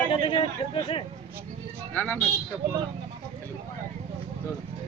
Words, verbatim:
না না না